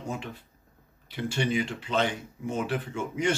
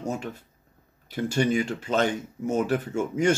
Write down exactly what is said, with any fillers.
want to continue to play more difficult music.